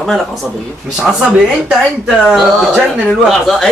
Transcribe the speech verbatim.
مالك عصبي؟ مش عصبي، انت انت بتجنن الوقت.